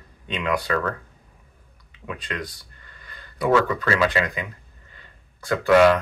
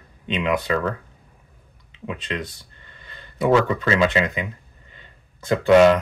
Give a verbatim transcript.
email server, which is, it'll work with pretty much anything, except uh,